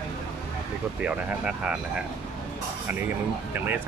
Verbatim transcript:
นี่ก๋วยเตี๋ยวนะฮะน่าทานนะฮะอันนี้ยังยังไม่ได้